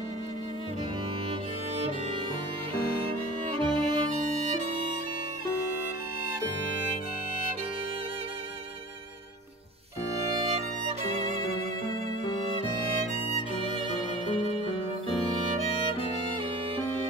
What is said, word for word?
(no speech)